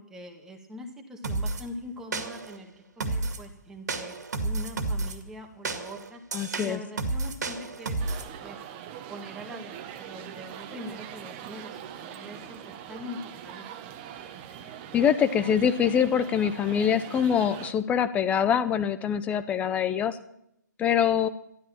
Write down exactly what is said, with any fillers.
Que es una situación bastante incómoda tener que escoger pues entre una familia o la otra. Así Y la es. verdad es que uno siempre quiere pues poner a la de, a la de uno primero, pero es como la familia es, es tan importante. Fíjate que sí es difícil porque mi familia es como súper apegada, bueno, yo también soy apegada a ellos, pero